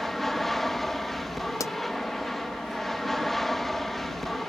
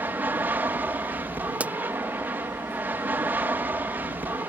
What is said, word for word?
(no speech)